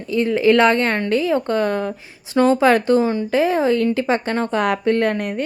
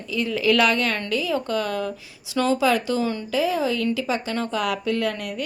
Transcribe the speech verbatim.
ఇలాగే అండి ఒక స్నో పడుతూ ఉంటే ఇంటి పక్కన ఒక యాపిల్ అనేది